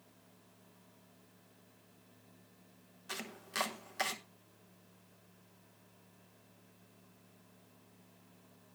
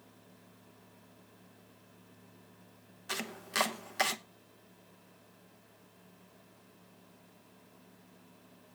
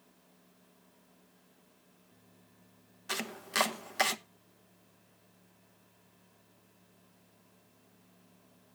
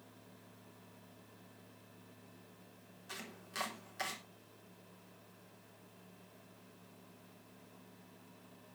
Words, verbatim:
(no speech)